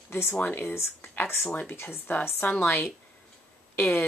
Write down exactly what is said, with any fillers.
this one is excellent because the sunlight is